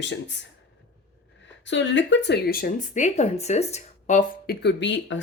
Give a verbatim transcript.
solutions. So liquid solutions, they consist of, it could be a